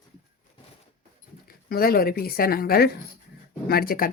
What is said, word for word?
முதல் ஒரு பீஸை நாங்கள் மடித்து கட்